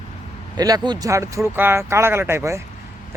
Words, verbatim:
એટલે આખું ઝાડ થોડું કાળા કાળા ટાઈપ હોય.